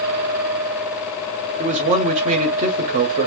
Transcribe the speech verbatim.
was one which made it difficult for